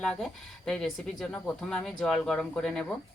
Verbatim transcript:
লাগে। তাই রেসিপির জন্য প্রথমে আমি জল গরম করে নেব।